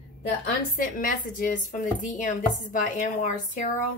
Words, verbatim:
The unsent messages from the D M. This is by Anwar's Tarot.